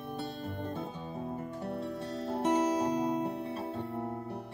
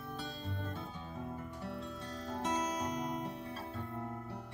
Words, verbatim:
(no speech)